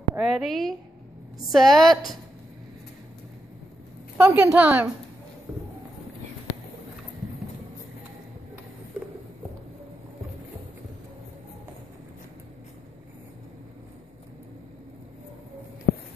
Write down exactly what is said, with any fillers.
Ready, set, pumpkin time.